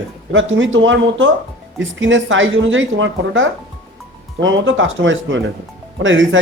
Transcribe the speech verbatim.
এবার তুমি তোমার মতো স্ক্রিনের সাইজ অনুযায়ী তোমার ফটোটা তোমার মতো কাস্টমাইজ করে নেবে, মানে রিসাইজ